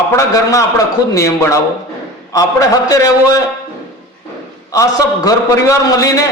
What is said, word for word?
આપણા ઘરના આપણે ખુદ નિયમ બનાવો. આપણે હતે રહેવું હોય, આ સબ ઘર પરિવાર મળીને